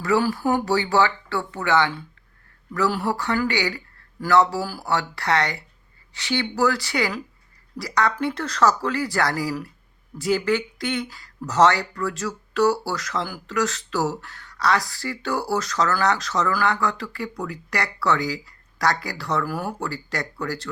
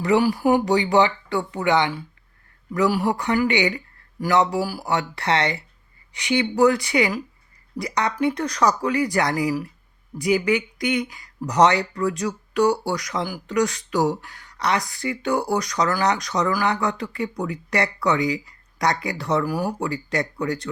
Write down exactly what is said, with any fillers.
ব্রহ্মবৈবর্ত পুরাণ ব্রহ্মখণ্ডের নবম অধ্যায়। শিব বলছেন যে আপনি তো সকলেই জানেন যে ব্যক্তি ভয় প্রযুক্ত ও সন্ত্রস্ত আশ্রিত ও শরণা শরণাগতকে পরিত্যাগ করে তাকে ধর্মও পরিত্যাগ করে চলে।